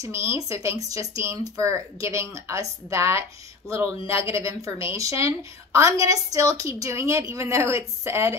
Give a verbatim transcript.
to me. So thanks, Justine, for giving us that little nugget of information. I'm going to still keep doing it, even though it's said